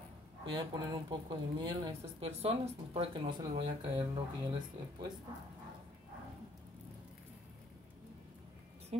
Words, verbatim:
Voy a poner un poco de miel a estas personas para que no se les vaya a caer lo que ya les he puesto. ¿Sí?